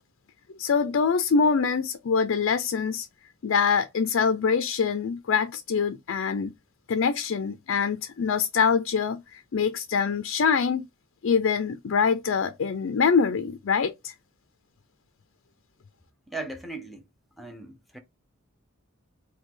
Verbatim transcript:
So those moments were the lessons that in celebration, gratitude, and connection and nostalgia makes them shine even brighter in memory, right? Yeah, definitely. I mean,